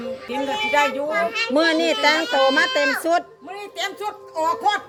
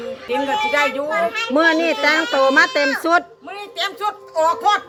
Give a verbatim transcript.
กินก็สิได้อยู่มื้อนี้แต่งโตมาเต็มสุดมื้อนี้เต็มสุดออกโคตร